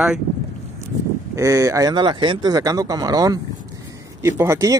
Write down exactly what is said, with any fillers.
Eh, ahí anda la gente sacando camarón. Y pues aquí